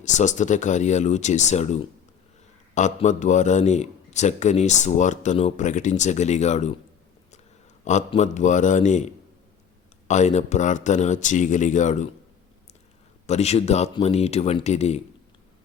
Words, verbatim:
స్వస్థత కార్యాలు చేశాడు. ఆత్మ ద్వారానే చక్కని సువార్తను ప్రకటించగలిగాడు. ఆత్మ ద్వారానే ఆయన ప్రార్థన చేయగలిగాడు. పరిశుద్ధ ఆత్మ నీటి వంటిది.